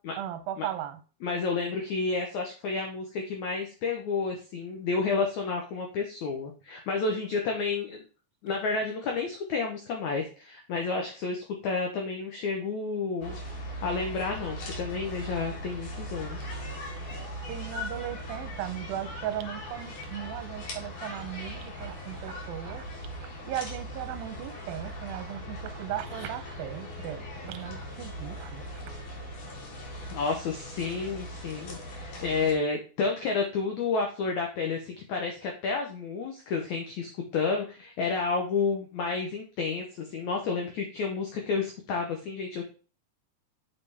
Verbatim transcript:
Ma Ah, pode ma falar. mas eu lembro que essa acho que foi a música que mais pegou, assim, deu relacionar com uma pessoa. Mas hoje em dia também, na verdade, nunca nem escutei a música mais. Mas eu acho que se eu escutar, eu também não chego a lembrar, não, porque também, né, já tem muitos anos. E na adolescência, amigo, eu acho que era muito comum a gente colecionar músicas com pessoas. E a gente era muito intenso, né? A gente não tinha que dar cor da pedra, era mais esquisito. Nossa, sim, sim. É, tanto que era tudo a flor da pele, assim, que parece que até as músicas que a gente ia escutando era algo mais intenso, assim. Nossa, eu lembro que tinha música que eu escutava, assim, gente, eu